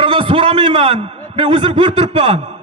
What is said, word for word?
so'ramayman. Men o'zim ko'rib turibman.